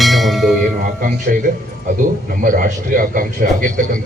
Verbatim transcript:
ಒಂದು ಏನು ಆಕಾಂಕ್ಷೆ ಇದೆ ಅದು ನಮ್ಮ ರಾಷ್ಟ್ರೀಯ ಆಕಾಂಕ್ಷೆ ಆಗಿರ್ತಕ್ಕಂಥ